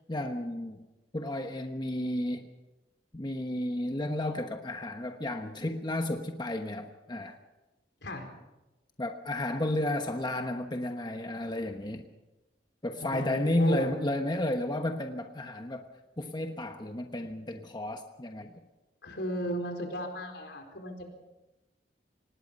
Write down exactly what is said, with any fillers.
อย่างคุณออยเองมีมีเรื่องเล่าเกี่ยวกับอาหารแบบอย่างทริปล่าสุดที่ไปไหมครับอ่าค่ะแบบอาหารบนเรือสำราญน่ะมันเป็นยังไงอะไรอย่างนี้แบบไฟน์ไดนิ่งเลยเลยไหมเอ่ยหรือว่ามันเป็นแบบอาหารแบบบุฟเฟ่ต์ตักหรือมันเป็นเป็นคอร์สยังไงคือมันสุดยอดมากเลยค่ะคือมันจะ